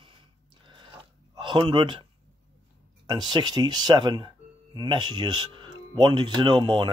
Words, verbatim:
one hundred sixty-seven messages wanting to know more now.